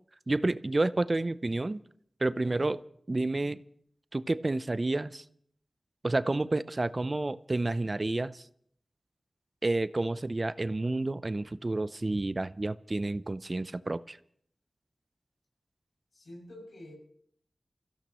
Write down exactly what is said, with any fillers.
Yo, pri- yo después te doy mi opinión, pero primero dime, ¿tú qué pensarías? O sea, ¿cómo, pe- o sea, ¿cómo te imaginarías eh, cómo sería el mundo en un futuro si las I A tienen conciencia propia? Siento que